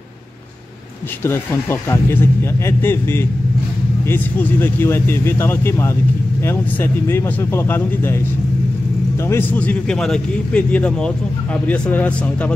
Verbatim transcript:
Deixa o telefone tocar aqui. Esse aqui é E T V. Esse fusível aqui, o E T V, estava queimado aqui. Era um de sete vírgula cinco, mas foi colocado um de dez. Então esse fusível queimado aqui impedia da moto abrir a aceleração.